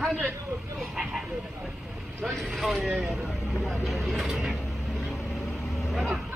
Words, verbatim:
Hundred. Oh yeah, yeah.